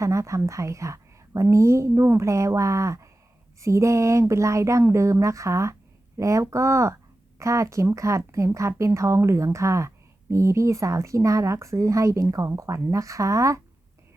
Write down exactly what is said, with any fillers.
ฒนธรรมไทยค่ะวันนี้นุ่งแพรวาสีแดงเป็นลายดั้งเดิมนะคะแล้วก็คาดเข็มขัดเข็มขัดเป็นทองเหลืองค่ะมีพี่สาวที่น่ารักซื้อให้เป็นของขวัญนะคะ